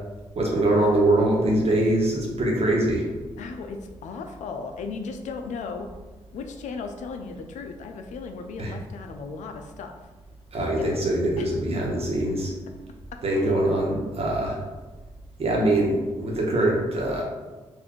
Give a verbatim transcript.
what's been going on in the world these days is pretty crazy. Oh, it's awful. And you just don't know which channel's telling you the truth. I have a feeling we're being left out of a lot of stuff. Oh, you think so? You think there's a behind the scenes thing going on? Uh, yeah, I mean, with the current uh,